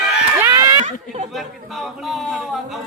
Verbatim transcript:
Bakit ako?